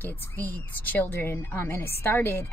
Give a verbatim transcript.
It feeds children, um, and it started